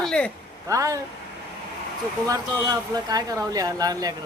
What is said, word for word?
काय चुकूमार चालू आपलं, काय करावं लहान लेकरं.